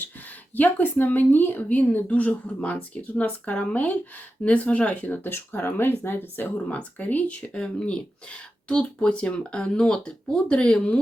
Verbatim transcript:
Якось на мені він не дуже гурманський. Тут у нас карамель, незважаючи на те, що карамель, знаєте, це гурманська річ, ні. Тут потім ноти пудри,